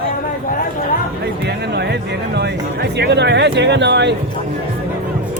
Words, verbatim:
ให้เสียงกันหน่อยให้เสียงกันหน่อยให้เสียงกันหน่อยให้เสียงกันหน่อย